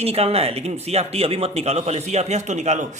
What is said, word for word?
निकालना है, लेकिन सी ऑफ टी अभी मत निकालो, पहले सी ऑफ एस तो निकालो।